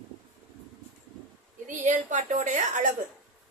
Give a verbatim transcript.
இது இயல்பாட்டோடைய அளவு.